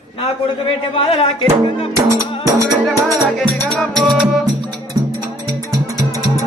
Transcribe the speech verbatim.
నా కొడుకు పెట్టే బాధ